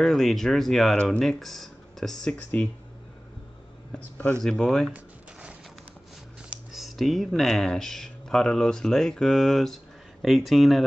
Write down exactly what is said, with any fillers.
Early jersey auto, Knicks to sixty. That's Pugsy boy. Steve Nash, Potterlos Lakers, eighteen out of